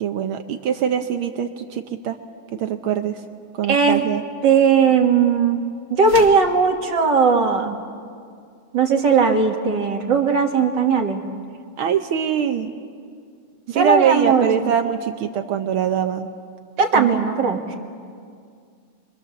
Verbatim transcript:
Qué bueno. ¿Y qué serie así viste tú chiquita que te recuerdes con nostalgia? Este, mm, yo veía mucho, no sé si la viste, Rugrats en pañales. Ay, sí. Sí Yo la la veía veía, pero mucho. estaba muy chiquita cuando la daban. Yo también, creo.